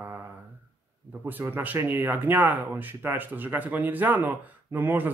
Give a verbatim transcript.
Допустим, в отношении огня он считает, что сжигать огонь нельзя, но, но можно